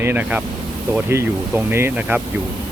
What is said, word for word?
นี่นะครับตัวที่อยู่ตรงนี้นะครับอยู่